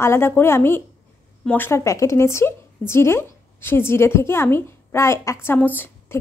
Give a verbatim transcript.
আলাদা করে আমি মশলার প্যাকেট এনেছি জিরে, সেই জিরে থেকে আমি প্রায় এক চামচ